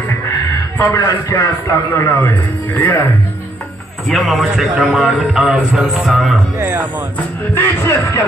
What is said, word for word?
Babylon can't stop none of it. Yeah. Yeah, mama, check the man with arms and song. Yeah, man.